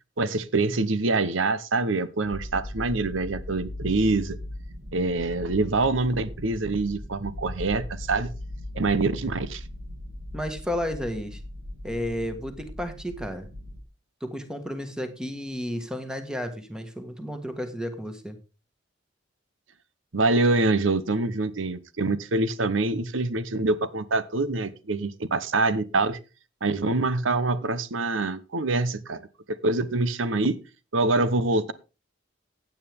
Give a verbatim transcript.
Pô, essa experiência de viajar, sabe? É, pô, é um status maneiro, viajar pela empresa, é, levar o nome da empresa ali de forma correta, sabe? É maneiro demais. Mas fala, Isaías, é, vou ter que partir, cara. Tô com os compromissos aqui e são inadiáveis, mas foi muito bom trocar essa ideia com você. Valeu, hein, Ângelo. Tamo junto, hein? Fiquei muito feliz também. Infelizmente não deu para contar tudo, né? O que a gente tem passado e tal. Mas vamos marcar uma próxima conversa, cara. Qualquer coisa tu me chama aí. Eu agora vou voltar